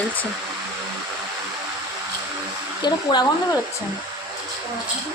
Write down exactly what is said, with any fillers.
কি একটা পোড়া গন্ধ বেরোচ্ছে।